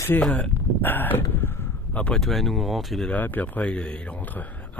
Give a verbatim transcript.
C'est euh, après toi nous on rentre, il est là, puis après il, il rentre